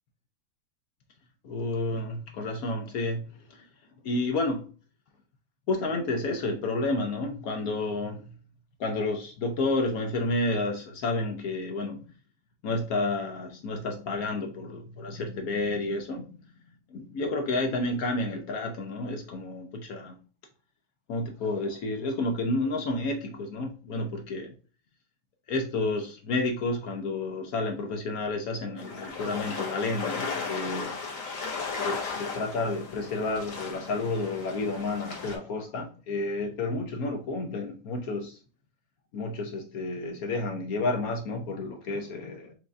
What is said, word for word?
Uh, con razón, sí. Y bueno, justamente es eso el problema, ¿no? Cuando, cuando los doctores o enfermeras saben que, bueno, no estás, no estás pagando por, por hacerte ver y eso, yo creo que ahí también cambian el trato, ¿no? Es como, pucha, ¿cómo te puedo decir? Es como que no, no son éticos, ¿no? Bueno, porque estos médicos cuando salen profesionales hacen el, el juramento, la lengua, de, de tratar de preservar la salud o la vida humana a toda costa, eh, pero muchos no lo cumplen, muchos, muchos este, se dejan llevar más, ¿no? Por lo que es... eh,